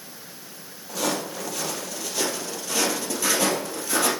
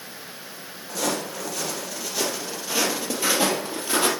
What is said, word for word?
(no speech)